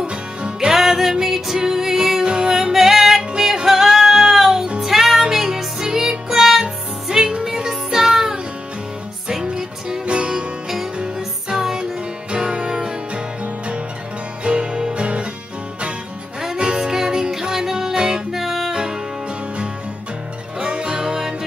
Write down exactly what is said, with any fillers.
Gather me to you and make me whole. Tell me your secrets, sing me the song. Sing it to me in the silent dawn. And it's getting kinda late now.